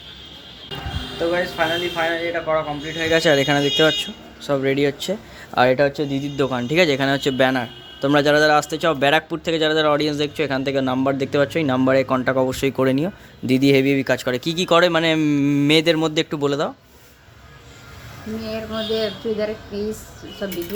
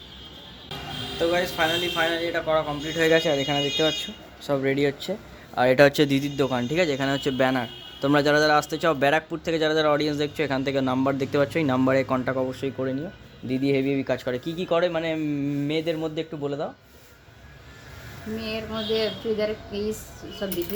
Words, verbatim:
তো guys finally finally এটা করা কমপ্লিট হয়ে গেছে। আর এখানে দেখতে পাচ্ছ সব রেডি হচ্ছে। আর এটা হচ্ছে দিদির দোকান, ঠিক আছে। এখানে হচ্ছে ব্যানার। তোমরা যারা যারা আসতে চাও ব্যারাকপুর থেকে যারা যারা অডিয়েন্স দেখছো, এখান থেকে নাম্বার দেখতে পাচ্ছ, এই নাম্বারে কন্ট্যাক্ট অবশ্যই করে নিও। দিদি হেভি হেভি কাজ করে। কি কি করে মানে মেয়েদের মধ্যে একটু বলে দাও। মেয়ের মধ্যে চুড়িদারের পিস সব